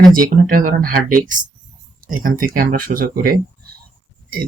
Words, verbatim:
এখানে যে কোনো একটা ধরেন হার্ড ডিস্ক, এখান থেকে আমরা সোজা করে